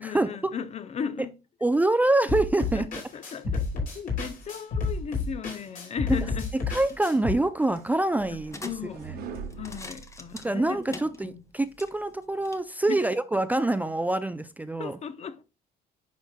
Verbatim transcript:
うんうんうんうんうんうん。「え、踊る？」みたいな。めっちゃおもろいですよね。なんか世界観がよくわからないでそう、すよね。はい。あ、だからなそれんかちょっと、い結局のところ、筋がよくわかんないまま終わるんですけど